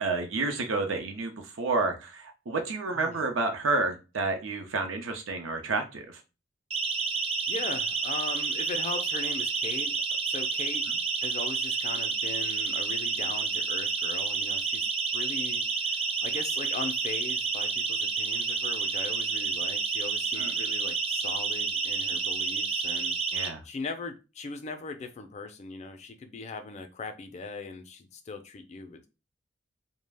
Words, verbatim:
uh, years ago that you knew before. What do you remember about her that you found interesting or attractive? Yeah, um, if it helps, her name is Kate. So Kate has always just kind of been a really down to earth girl. You know, she's really, I guess, like unfazed by people's opinions of her, which I always really liked. She always seemed Mm, really like solid in her beliefs, and yeah. she never, she was never a different person. You know, she could be having a crappy day, and she'd still treat you with